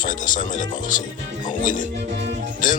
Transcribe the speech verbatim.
fight the same way they can say, I'm winning. Then